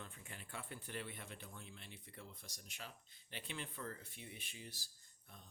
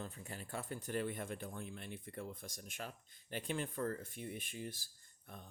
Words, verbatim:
I'm from Cannon Coffin. Today we have a DeLonghi Magnifica with us in the shop. And I came in for a few issues. Uh,